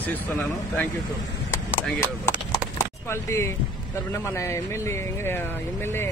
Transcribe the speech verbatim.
ఇస్తున్నాను. Thank you thank you very much. Municipality తరఫున మన ఎమ్మెల్యే ఎమ్మెల్యే